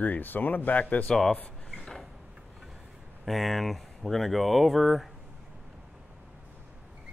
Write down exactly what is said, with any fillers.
degrees. So I'm going to back this off, and we're going to go over